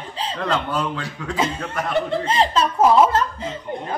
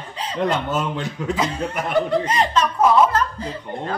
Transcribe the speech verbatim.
Nó làm ơn mà đưa tiền cho tao đi. Tao khổ lắm. Tao khổ.